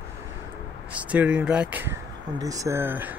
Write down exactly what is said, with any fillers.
steering rack on this uh,